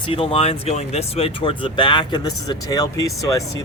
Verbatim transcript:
See the lines going this way towards the back, and this is a tail piece, so I see